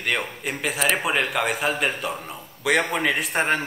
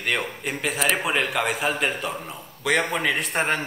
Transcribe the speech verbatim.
Empezaré por el cabezal del torno. Voy a poner esta